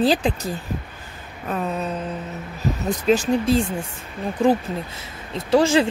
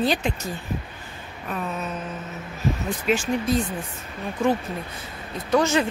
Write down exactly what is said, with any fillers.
не такий э, успешный бизнес, ну, крупный. И в то же время